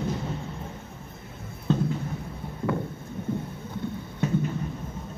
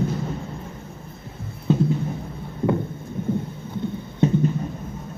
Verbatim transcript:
(no speech)